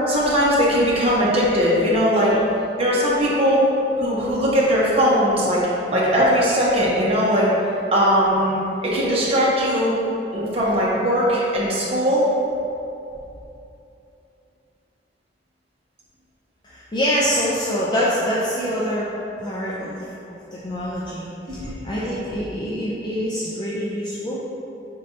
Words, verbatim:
Sometimes they can become addictive, you know, like there are some people who, who look at their phones like like every second, you know, like um it can distract you from like work and school. Yes, also that's that's the other part of, of technology. I think it, it, it is really useful